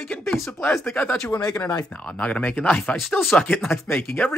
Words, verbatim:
Piece of plastic. I thought you were making a knife. No, I'm not going to make a knife. I still suck at knife making. Every